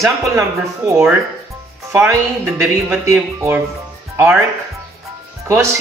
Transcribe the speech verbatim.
Example number four, find the derivative of arc cos